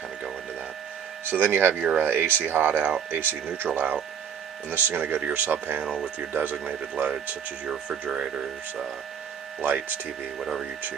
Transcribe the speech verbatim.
kind of go into that. So then you have your uh, A C hot out, A C neutral out, and this is going to go to your sub panel with your designated loads, such as your refrigerators, uh, lights, T V, whatever you choose.